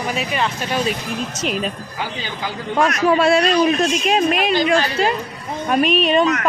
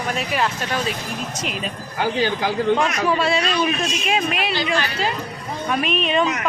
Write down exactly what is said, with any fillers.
আমাদেরকে রাস্তাটাও দেখিয়ে দিচ্ছি। এই দেখো কসমো বাজারের উল্টো দিকে মেন রোডটা। আমি এরকম